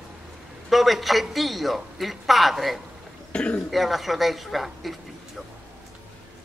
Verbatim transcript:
dove c'è Dio, il Padre, e alla sua destra il Figlio.